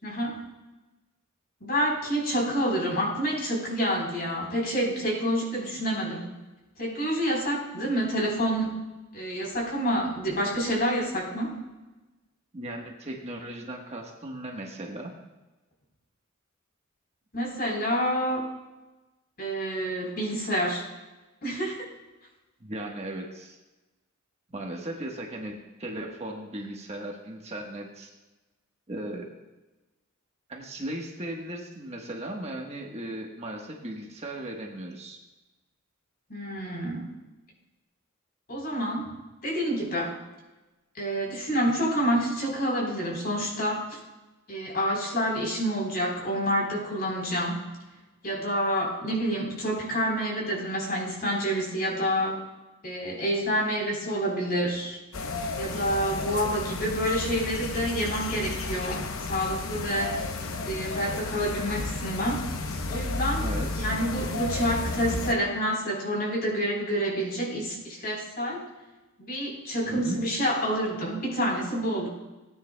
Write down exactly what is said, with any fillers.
Hı hı. Belki Çak'ı alırım. Aklıma ilk Çak'ı geldi ya. Pek şey teknolojik de düşünemedim. Teknoloji yasak değil mi? Telefon e, yasak ama di- başka şeyler yasak mı? Yani teknolojiden kastın ne mesela? Mesela e, bilgisayar. Yani evet, maalesef yasak. Hani telefon, bilgisayar, internet. e, Hani silah isteyebilirsin mesela ama yani e, maalesef bilgisayar veremiyoruz. Hmm. O zaman dediğim gibi e, düşünüyorum çok amaçlı Çak'ı alabilirim. Sonuçta e, ağaçlarla işim olacak. Onları da kullanacağım. Ya da ne bileyim tropikal meyve dedin mesela Hindistan cevizi ya da e, ejder meyvesi olabilir. Ya da guava gibi böyle şeyleri de yemem gerekiyor. Sağlıklı ve e, hayatta kalabilmek açısından. O yüzden Evet. yani bu bıçak, testere, pense, tornavida görevi görebilecek iş, işlevsel bir Hı hı. çakımsı bir şey alırdım. Bir tanesi bu olur.